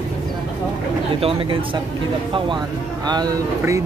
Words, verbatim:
Dito kami sa Kidapawan, Alfred